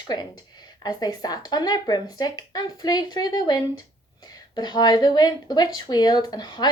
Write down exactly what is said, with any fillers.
grinned as they sat on their broomstick and flew through the wind. But how the, wind, the witch wailed and how